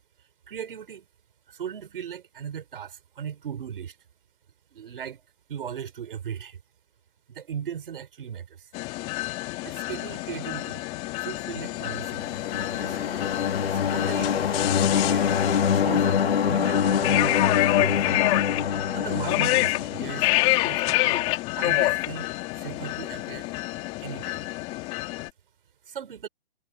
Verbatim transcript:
Creativity shouldn't feel like another task on a to do list, like you always do every day. The intention actually matters. Escaping creativity should feel like punishment. Small daily another mindset is I can simply appear anytime. Some people